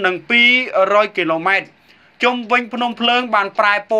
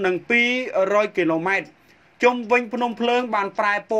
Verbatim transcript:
nâng pi roi km chung vinh phnom phleung bàn prai po